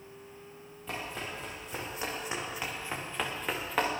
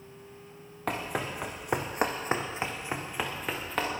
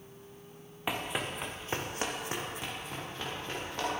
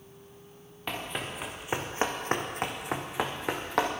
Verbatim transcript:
(no speech)